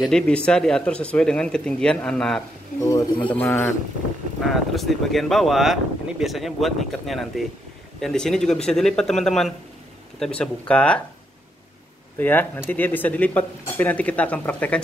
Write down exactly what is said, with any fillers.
Jadi bisa diatur sesuai dengan ketinggian anak. Tuh teman-teman. Nah terus di bagian bawah ini biasanya buat ngikatnya nanti. Dan di sini juga bisa dilipat teman-teman. Kita bisa buka. Tuh ya, nanti dia bisa dilipat. Tapi nanti kita akan praktekkan